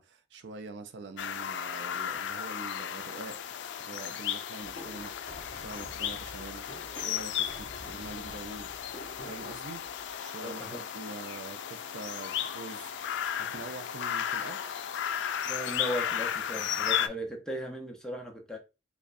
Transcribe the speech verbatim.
شوية مثلا اللي هو الرقاق باللحمة المفرومة، شوية مكرونة بشاميل، شوية كفتة الملك داوود، فاهم قصدي؟ شوية مثلا كفتة رز، هتنوع في الأكل؟ لا ننوع في الأكل فعلا، حاجات حلوة كانت تايهة مني بصراحة. أنا كنت